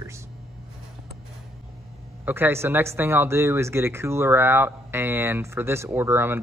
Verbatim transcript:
Okay, so next thing I'll do is get a cooler out, and for this order I'm going to